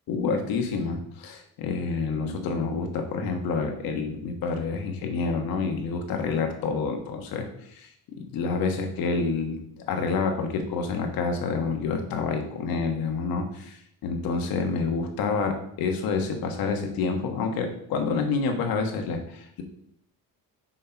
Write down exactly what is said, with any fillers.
Uh, hartísimo. Eh, nosotros nos gusta, por ejemplo, él, mi padre es ingeniero, ¿no? Y le gusta arreglar todo. Entonces, y las veces que él arreglaba cualquier cosa en la casa, digamos, yo estaba ahí con él, digamos, ¿no? Entonces me gustaba eso, ese pasar ese tiempo, aunque cuando uno es niño, pues a veces le,